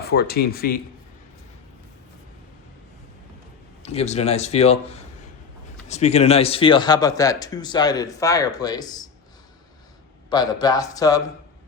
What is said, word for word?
fourteen feet. Gives it a nice feel. Speaking of nice feel, how about that two-sided fireplace by the bathtub?